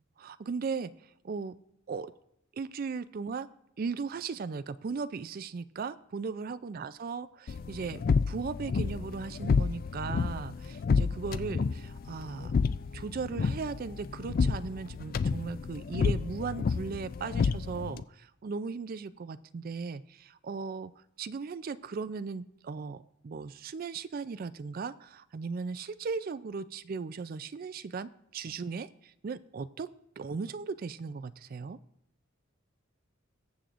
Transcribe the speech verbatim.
아 근데 어 어 일 주일 동안 일도 하시잖아요. 그러니까 본업이 있으시니까 본업을 하고 나서 이제 부업의 개념으로 하시는 거니까 이제 그거를 아 조절을 해야 되는데 그렇지 않으면 좀 정말 그 일의 무한 굴레에 빠지셔서 어 너무 힘드실 것 같은데 어 지금 현재 그러면은 어 뭐 수면 시간이라든가 아니면은 실질적으로 집에 오셔서 쉬는 시간 주중에는 어떻 어느 정도 되시는 것 같으세요?